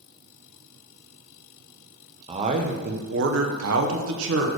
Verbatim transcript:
I have been ordered out of the church